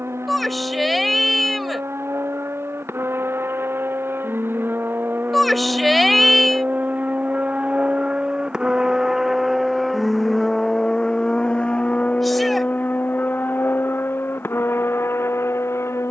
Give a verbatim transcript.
For shame! For shame! Shit!